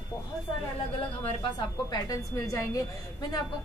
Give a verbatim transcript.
बहुत सारे अलग अलग हमारे पास आपको पैटर्न्स मिल जाएंगे। मैंने आपको